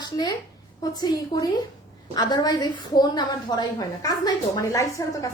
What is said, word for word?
আসলে হচ্ছে ই করি, আদারওয়াইজ এই ফোন আমার ধরাই হয় না। কাজ নাই তো, মানে লাইট ছাড়া তো কাজ